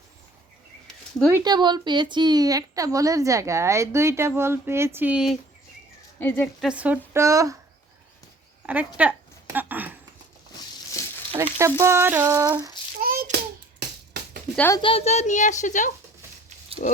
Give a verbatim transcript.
দুইটা বল পেয়েছি একটা বলের জায়গায়, দুইটা বল পেয়েছি। এই যে একটা ছোট্ট আর একটা আর একটা বড়। যাও যাও যাও নিয়ে আসো যাও।